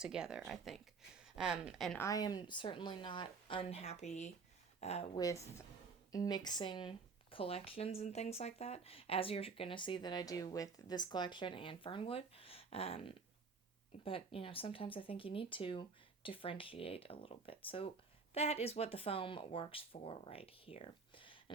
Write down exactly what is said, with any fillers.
together, I think. Um, and I am certainly not unhappy uh, with mixing collections and things like that, as you're going to see that I do with this collection and Fernwood. Um, but, you know, sometimes I think you need to differentiate a little bit. So that is what the foam works for right here.